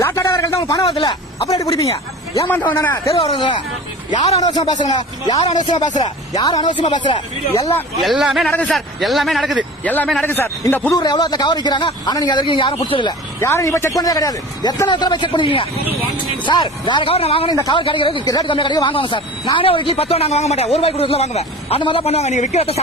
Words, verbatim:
லாட்டாடா தான் பணம் வரல அப்புறம் எப்படி பிடிப்பீங்க? ஏமாந்தவன் தானே தெரு வரது. யாரும் அனவசியமா பேசுறாங்க, யாரும் அனவசியமா பேசுற, யாரும் அனவசியமா பேசுற. எல்லாம் எல்லாமே நடக்குது சார், எல்லாமே நடக்குது, எல்லாமே நடக்குது சார். இந்த புதூர்ல எவ்வளவு கவர் வைக்கிறாங்க, ஆனா நீங்க அதற்கு யாரும் பிடிச்சதில்ல. யாரும் இப்ப செக் பண்ணதே கிடையாது. எத்தனை இடத்துல போய் செக் பண்ணுவீங்க சார்? வேற கவர் நான் வாங்கணும், இந்த கவர் கிடைக்கிறது ரேட் கம்மியா கிடைக்கும் வாங்குவாங்க சார். நானே ஒரு இட்லி பத்து ரூபா நாங்க வாங்க மாட்டேன், ஒரு ரூபாய் கொடுக்கல வாங்குவேன். அந்த மாதிரி தான் பண்ணுவாங்க. நீங்க விற்கிற